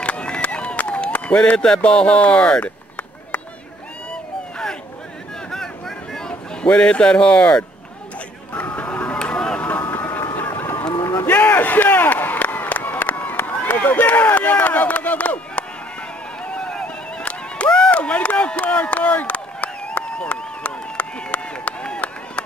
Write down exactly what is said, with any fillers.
Way to hit that ball hard. Way to hit that hard. Yes, yeah! Go, go, go, yeah, go, yeah! Go, go, go, go, go! Woo! Way to go, Corey, Corey!